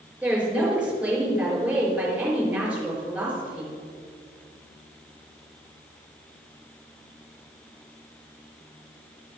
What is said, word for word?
There is no explaining that away by any natural philosophy.